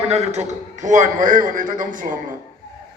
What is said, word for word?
vinavyotoka puani, wao wanaitaga mflamla.